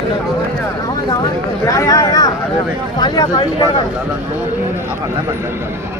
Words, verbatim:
या या या